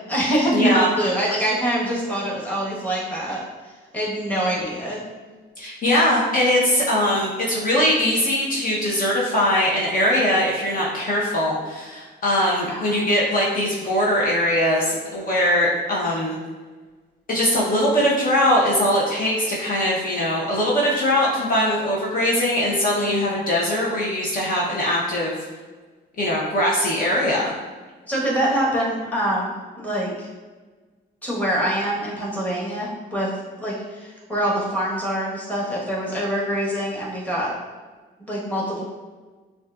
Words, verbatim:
I have no Yeah. clue. I like I kind of just thought it was always like that. I had no idea. Yeah, and it's um, it's really easy to desertify an area if you're not careful. Um, when you get like these border areas where um, it's just a little bit of drought is all it takes to kind of, you know, a little bit of drought combined with overgrazing, and suddenly you have a desert where you used to have an active, you know, grassy area. So did that happen, um, like to where I am in Pennsylvania with like where all the farms are and stuff? If there was overgrazing and we got like multiple